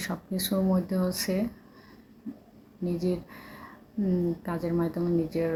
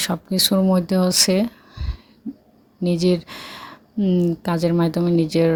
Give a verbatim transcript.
সব কিছুর মধ্যে হচ্ছে নিজের কাজের মাধ্যমে নিজের